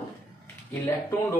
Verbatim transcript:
electron